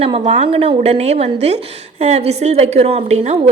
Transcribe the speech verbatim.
நம்ம வாங்கின உடனே வந்து விசில் வைக்கிறோம் அப்படின்னா